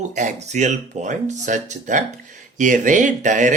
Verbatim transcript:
axial point such that a ray directs